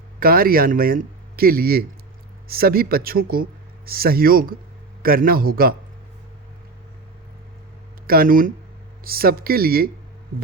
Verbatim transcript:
कार्यान्वयन के लिए सभी पक्षों को सहयोग करना होगा। कानून सबके लिए